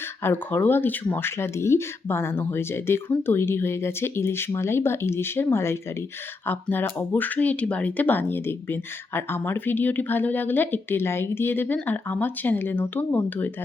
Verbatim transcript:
আর ঘরোয়া কিছু মশলা দিয়েই বানানো হয়ে যায়। দেখুন তৈরি হয়ে গেছে ইলিশ মালাই বা ইলিশের মালাইকারি। আপনারা অবশ্যই এটি বাড়িতে বানিয়ে দেখবেন। আর আমার ভিডিওটি ভালো লাগলে একটি লাইক দিয়ে দেবেন। আর আমার চ্যানেলে নতুন বন্ধু হয়ে থাকলে